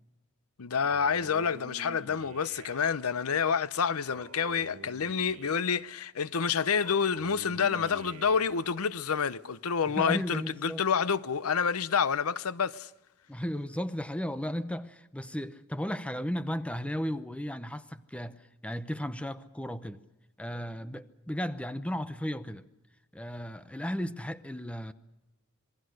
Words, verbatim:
ده عايز اقول لك، ده مش حرق دم بس، كمان ده انا ليا واحد صاحبي زملكاوي كلمني بيقول لي انتوا مش هتهدوا الموسم ده لما تاخدوا الدوري وتجلطوا الزمالك. قلت له والله انتوا ايوه اللي بتجلطوا بالظبط. لوحدكم، انا ماليش دعوه، انا بكسب بس. ايوه بالظبط، دي حقيقه والله. يعني انت بس، طب اقول لك حاجه، بما انك بقى انت اهلاوي وايه، يعني حاسك يعني بتفهم شويه في الكوره وكده، آه ب- بجد يعني بدون عاطفيه وكده، آه الاهلي يستحق